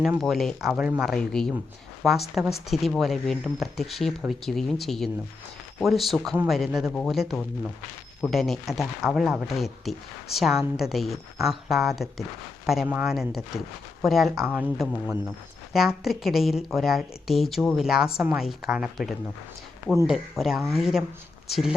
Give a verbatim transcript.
സ്വപ്നം പോലെ അവൾ മറയുകയും വാസ്തവസ്ഥിതി പോലെ വീണ്ടും പ്രത്യക്ഷീഭവിക്കുകയും ചെയ്യുന്നു. ഒരു സുഖം വരുന്നത് പോലെ തോന്നുന്നു. ഉടനെ അതാ അവൾ അവിടെ എത്തി. ശാന്തതയിൽ, ആഹ്ലാദത്തിൽ, പരമാനന്ദത്തിൽ ഒരാൾ ആണ്ടുമുങ്ങുന്നു. രാത്രിക്കിടയിൽ ഒരാൾ തേജോവിലാസമായി കാണപ്പെടുന്നു. ഉണ്ട് ഒരായിരം ചില്ല